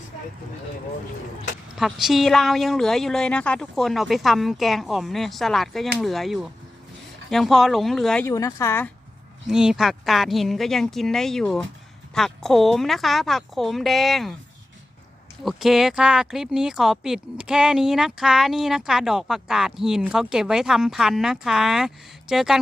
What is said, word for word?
ผักชีลาวยังเหลืออยู่เลยนะคะทุกคนเอาไปทำแกงอ่อมเนี่ยสลัดก็ยังเหลืออยู่ยังพอหลงเหลืออยู่นะคะนี่ผักกาดหินก็ยังกินได้อยู่ผักโขมนะคะผักโขมแดงโอเคค่ะคลิปนี้ขอปิดแค่นี้นะคะนี่นะคะดอกผักกาดหินเขาเก็บไว้ทำพันธุ์นะคะเจอกัน